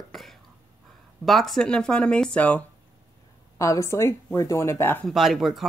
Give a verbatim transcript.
box sitting in front of me, so obviously we're doing a Bath and Body Works